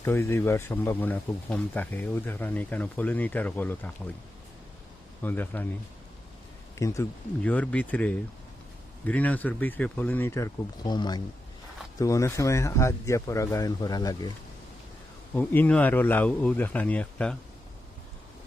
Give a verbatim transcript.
হয়ে যাইবার সম্ভাবনা খুব কম থাকে। ও দেখরানি কেন পলিনিটার কলও থাকে ও দেখরানি, কিন্তু ইয়োর ভিতরে গ্রিন হাউসের ভিতরে পলিনিটার খুব কম আই, তো অনেক সময় হাত দিয়া পরাগায়ন করা লাগে। ও ইনো আরও লাউ ও দেখরানি একটা